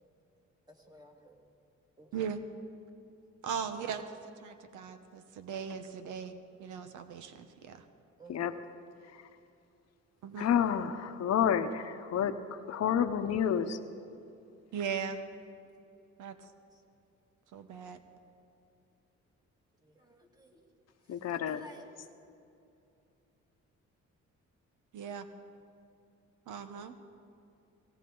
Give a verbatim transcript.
Yeah. Oh, yeah, just to turn to God. That's today is today, you know, salvation. Yeah. Yep. Mm-hmm. Oh, Lord, what horrible news. Yeah, that's so bad. We gotta. Yeah. Uh huh.